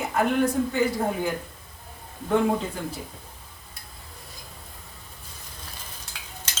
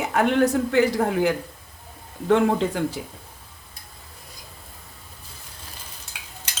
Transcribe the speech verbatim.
आलं लसूण पेस्ट घालूयात, दोन मोठे चमचे.